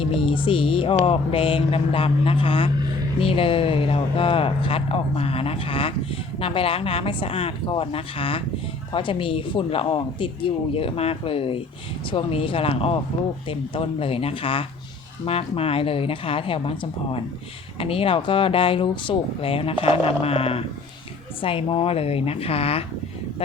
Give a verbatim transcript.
มีสีออกแดงดำๆนะคะนี่เลยเราก็คัดออกมานะคะนำไปล้างน้ำให้สะอาดก่อนนะคะเพราะจะมีฝุ่นละอองติดอยู่เยอะมากเลยช่วงนี้กำลังออกลูกเต็มต้นเลยนะคะมากมายเลยนะคะแถวบ้านสมพรอันนี้เราก็ได้ลูกสุกแล้วนะคะนำมาใส่หม้อเลยนะคะ